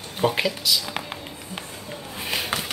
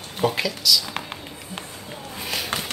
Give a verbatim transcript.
rockets.